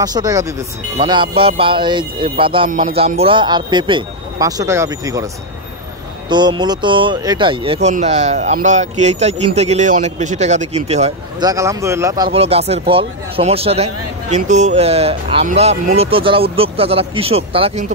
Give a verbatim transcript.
পাঁচশো টাকা দিতেছে, মানে আব্বা বাদাম মানে জাম্বুরা আর পেঁপে পাঁচশো টাকা বিক্রি করেছে। তো মূলত এটাই এখন আমরা এইটাই কিনতে গেলে অনেক বেশি টাকা দিয়ে কিনতে হয়। যাক আলহামদুলিল্লাহ, তারপরেও গাছের ফল সমস্যা নেই, কিন্তু আমরা মূলত যারা উদ্যোক্তা যারা কৃষক তারা কিন্তু